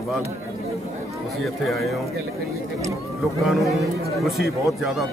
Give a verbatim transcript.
ਬਾਅਦ ਅਸੀਂ ਇੱਥੇ ਆਏ ਹਾਂ। ਲੋਕਾਂ ਨੂੰ ਖੁਸ਼ੀ ਬਹੁਤ ਜ਼ਿਆਦਾ